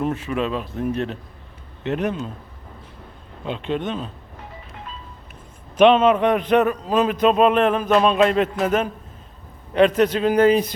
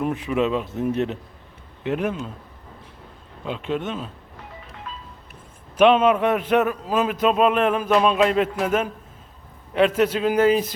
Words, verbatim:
Durmuş buraya bak zinciri. Gördün mü? Bak gördün mü? Tamam arkadaşlar, bunu bir toparlayalım zaman kaybetmeden. Ertesi günde insin.